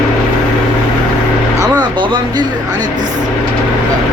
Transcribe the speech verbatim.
Ama babam gel hani diz